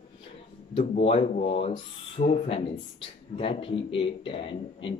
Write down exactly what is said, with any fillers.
The boy was so famished that he ate an